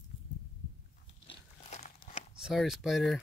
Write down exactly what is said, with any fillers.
Sorry, spider.